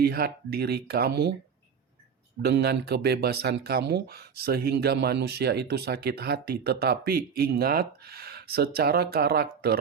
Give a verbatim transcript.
lihat diri kamu dengan kebebasan kamu sehingga manusia itu sakit hati. Tetapi ingat, secara karakter